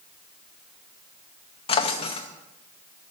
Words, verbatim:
(no speech)